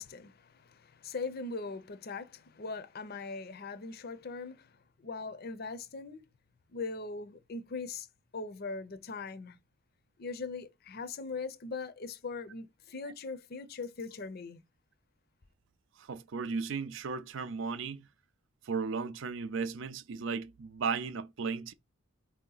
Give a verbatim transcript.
Saving will protect what I might have in short term, while investing will increase over the time. Usually has some risk, but it's for future, future, future me. Of course, using short term money for long term investments is like buying a plane ticket.